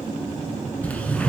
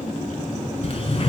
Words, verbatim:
(no speech)